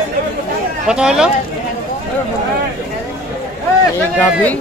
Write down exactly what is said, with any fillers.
কত হলো? এই গাভী